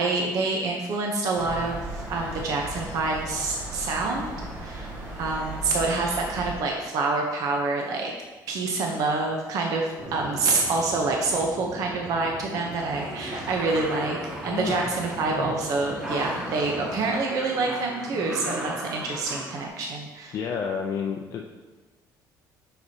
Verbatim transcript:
They, they influenced a lot of um, the Jackson Five's sound. Um, so it has that kind of like flower power, like peace and love kind of, um, also like soulful kind of vibe to them that I, I really like. And the Jackson Five also, yeah, they apparently really like them too. So that's an interesting connection. Yeah, I mean, it,